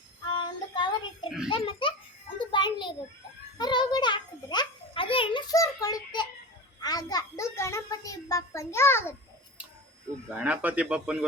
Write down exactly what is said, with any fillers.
ಒಂದು ಕವರ್ ಇಟ್ಟಿರುತ್ತೆ ಮತ್ತೆ ಒಂದು ಬಾಣಲಿ ಇರುತ್ತೆ. ಅದರೊಳಗಡೆ ಹಾಕಿದ್ರೆ ಅದು ಎಣ್ಣೆ ಸೋರ್ಕೊಳ್ಳುತ್ತೆ. ಆಗ ಅದು ಗಣಪತಿ ಬಪ್ಪನಿಗೆ ಆಗುತ್ತೆ. ಗಣಪತಿ ಬಪ್ಪನಿಗೆ